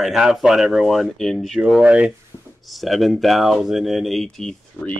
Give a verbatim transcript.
All right, have fun, everyone. Enjoy. seven thousand eighty-three.